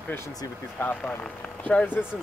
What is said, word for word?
efficiency with these Pathfinders. Charge distance